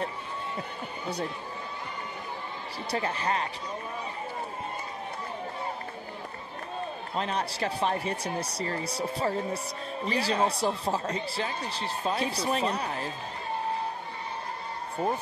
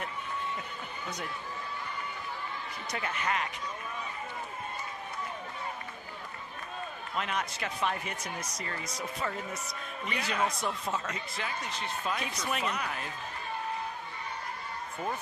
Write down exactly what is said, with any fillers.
Was it? She took a hack. Why not? She's got five hits in this series so far, in this regional yeah, so far. Exactly. She's five Keep for swinging. five. Four